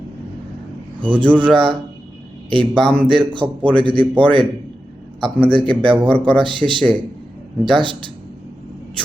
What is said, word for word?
হুজুররা এই বামদের খপ্পরে যদি পড়েন, আপনাদেরকে ব্যবহার করা শেষে জাস্ট